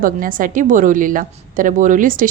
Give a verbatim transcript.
बघण्यासाठी बोरिवलीला. तर बोरिवली स्टेशन